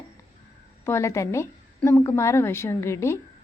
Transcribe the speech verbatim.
പോലെ തന്നെ നമുക്ക് മറുവശവും കൂടി